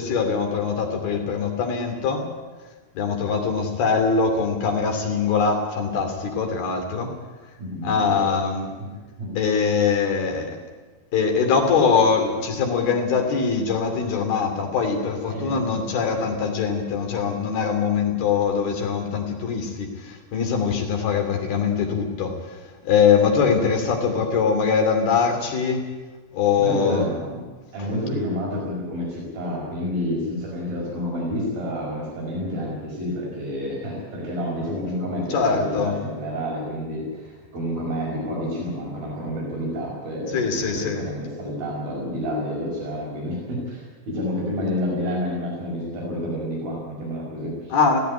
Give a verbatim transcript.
abbiamo prenotato per il pernottamento, abbiamo trovato un ostello con camera singola, fantastico tra l'altro, uh, e, e, e dopo ci siamo organizzati giornata in giornata. Poi per fortuna non c'era tanta gente, non, c'era, non era un momento dove c'erano tanti turisti, quindi siamo riusciti a fare praticamente tutto. Eh, ma tu eri interessato proprio magari ad andarci? O... È molto rinomata come città, quindi sinceramente la seconda mai vista, onestamente anche sì, perché, eh, perché no, diciamo che come certo. in generale, quindi comunque a me è qua vicino, ma mancano ancora un bel po' di tappe. Sì, sì, sì. Saltando al di là dell'oceano, quindi diciamo che prima di andare al di là mi immagino a visitare quello che abbiamo di qua, mettiamola così. Ah.